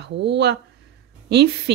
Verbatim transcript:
rua, enfim.